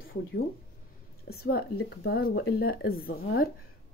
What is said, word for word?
بورتفوليو سواء الكبار والا الصغار،